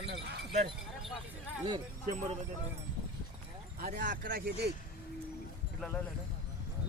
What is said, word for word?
शंभर रुपये. अरे अकराशे दे.